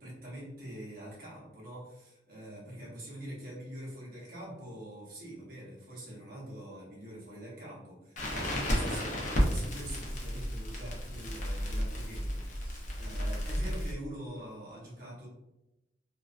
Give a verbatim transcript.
prettamente al campo, no? Eh, perché possiamo dire chi è il migliore fuori dal campo, sì, va bene, forse Ronaldo è il migliore fuori dal campo, però non so se se questo effettivamente lo è il- l'argomento. Eh, è vero che uno ha giocato